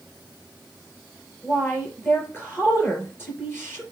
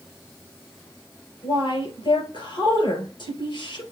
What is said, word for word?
Why, they're color, to be sure.